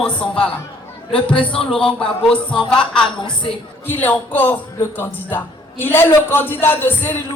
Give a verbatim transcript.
On s'en va là. Le président Laurent Gbagbo s'en va annoncer qu'il est encore le candidat. Il est le candidat de Cellou.